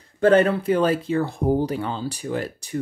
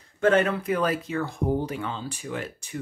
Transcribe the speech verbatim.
but I don't feel like you're holding on to it too